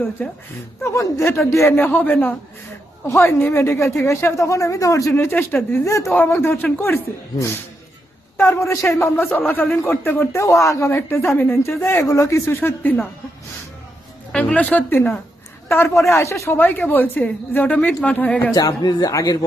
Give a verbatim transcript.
তখন যেটা ডিএনএ হবে না হয়নি মেডিকেল থেকে, সে তখন আমি ধর্ষণের চেষ্টা দিই, যেহেতু আমাকে ধর্ষণ করছে। তারপরে সেই মামলা চলাকালীন করতে করতে ও আগাম একটা জামিন এনেছে যে এগুলো কিছু সত্যি না, এগুলো সত্যি না। তারপরে আসে সবাইকে বলছে যে ওটা মিটমাট হয়ে গেছে। আপনি আগের